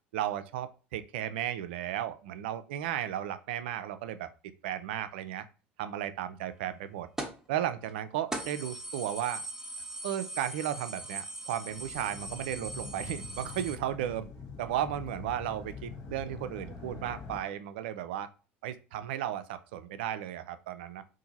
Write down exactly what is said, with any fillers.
เราอะชอบเทกแคร์แม่อยู่แล้วเหมือนเราง่ายๆเรารักแม่มากเราก็เลยแบบติดแฟนมากอะไรเงี้ยทำอะไรตามใจแฟนไปหมดแล้วหลังจากนั้นก็ได้รู้ตัวว่าเออการที่เราทำแบบเนี้ยความเป็นผู้ชายมันก็ไม่ได้ลดลงไปนี่มันก็อยู่เท่าเดิมแต่ว่ามันเหมือนว่าเราไปคิดเรื่องที่คนอื่นพูดมากไปมันก็เลยแบบว่าเฮ้ยทำให้เราอะสับสนไปได้เลยอะครับตอนนั้นน่ะ